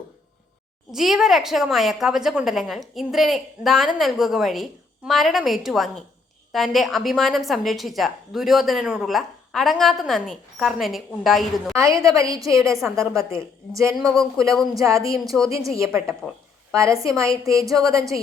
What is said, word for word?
ജീവരക്ഷകമായ കവചകുണ്ടലങ്ങൾ ഇന്ദ്രനെ ദാനം നൽകുക വഴി മരണമേറ്റുവാങ്ങി. തൻ്റെ അഭിമാനം സംരക്ഷിച്ച ദുര്യോധനനോടുള്ള അടങ്ങാത്ത നന്ദി കർണന് ഉണ്ടായിരുന്നു. ആയുധ പരീക്ഷയുടെ സന്ദർഭത്തിൽ ജന്മവും കുലവും ജാതിയും ചോദ്യം ചെയ്യപ്പെട്ടപ്പോൾ പരസ്യമായി തേജോവധം ചെയ്യും